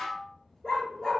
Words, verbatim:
(no speech)